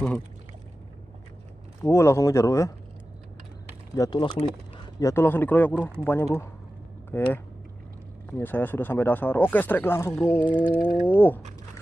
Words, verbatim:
Uh, langsung ngejar bro ya. Jatuh langsung di jatuh langsung dikeroyok bro umpannya bro. Oke. Punya saya sudah sampai dasar. Oke, strike langsung bro.